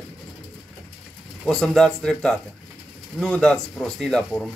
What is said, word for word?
O să-mi dați dreptate. Nu dați prostii la porumb.